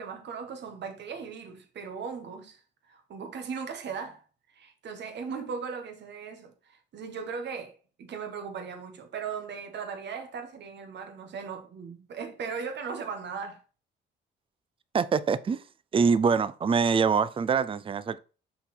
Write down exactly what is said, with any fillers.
que más conozco son bacterias y virus, pero hongos, hongos casi nunca se da. Entonces es muy poco lo que sé de eso. Entonces yo creo que, que me preocuparía mucho, pero donde trataría de estar sería en el mar, no sé, no, espero yo que no sepan nadar. Y bueno, me llamó bastante la atención eso